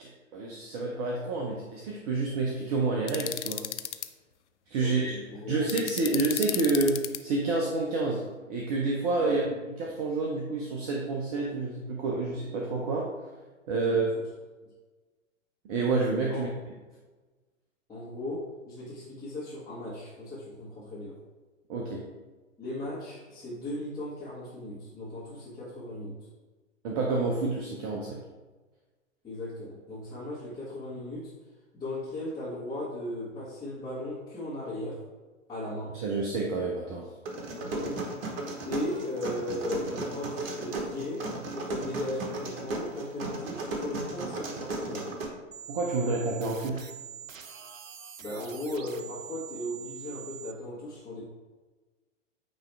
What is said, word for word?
Ouais, ça va te paraître con, hein, mais est-ce que tu peux juste m'expliquer au moins les règles, tu vois? Parce que j'ai, je sais que c'est, je sais que c'est quinze contre quinze et que des fois, il y a carton jaune, du coup, ils sont sept contre sept, je sais plus quoi, je sais pas trop quoi. Euh, et ouais, je veux bien que tu En, m'expliques. en gros, je vais t'expliquer ça sur un match, comme ça tu comprends très bien. Ok. Les matchs, c'est deux mi-temps de quarante minutes, donc en tout, c'est quatre-vingts minutes. Pas comme au foot où c'est quarante-cinq. Exactement. Donc c'est un match de quatre-vingts minutes dans lequel tu as le droit de passer le ballon que en arrière, à la main. Ça, je sais quand même, attends. Et euh, tu as le droit de faire des pieds. Et euh, normalement, ta pénalité, c'est au moins cinq points de pénalité. Pourquoi tu voudrais taper en touche? Bah, en gros, euh, parfois, tu es obligé un peu de taper en touche quand des